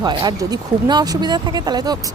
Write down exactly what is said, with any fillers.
হয়। আর যদি খুব না অসুবিধা থাকে তাহলে তো